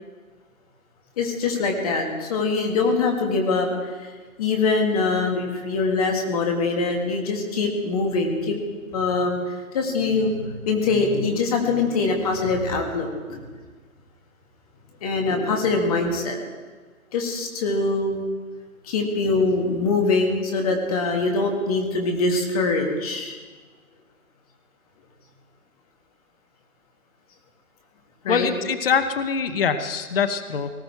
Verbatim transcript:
It's just like that. So you don't have to give up, even um, if you're less motivated. You just keep moving, keep um, just you maintain. You just have to maintain a positive outlook and a positive mindset, just to keep you moving, so that uh, you don't need to be discouraged, Well, it's right? it's actually yes, that's true.